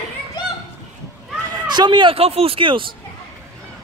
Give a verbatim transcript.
Show me your Kung Fu skills.